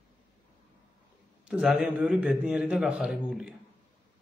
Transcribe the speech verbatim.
და ძალიან ბევრი ბედნიერი და გახარებულია.